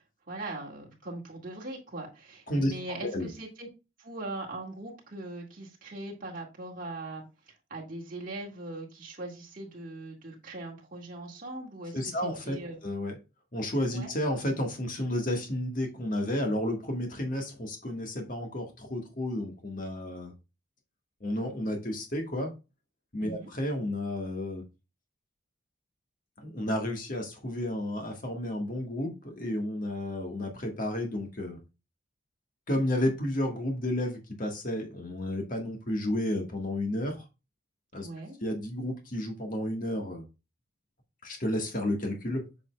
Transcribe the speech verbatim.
Voilà, heu, comme pour de vrai, quoi. Mais est-ce que Conditionnel. c'était vous un un groupe que qui se créait par rapport à à des élèves, heu, qui choisissaient de de créer un projet ensemble? Ou est-ce C'est que ça, en fait, c'était, heu heu, ouais. On ouais? choisissait, en fait, en fonction des affinités qu'on avait. Alors le premier trimestre, on se connaissait pas encore trop, trop, donc on a on en on a testé, quoi. Mais Mmh mh. après, on a, heu on a réussi à se trouver un à former un bon groupe et on a on a préparé donc, heu comme il y avait plusieurs groupes d'élèves qui passaient, on allait pas non plus jouer, heu, pendant une heure. Parce que Ouais. s'il y a dix groupes qui jouent pendant une heure, heu, je te laisse faire le calcul.